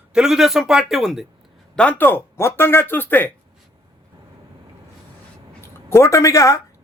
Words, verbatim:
Telugu Desam party ఉంది. దాంతో మొత్తంగా చూస్తే కూటమిగా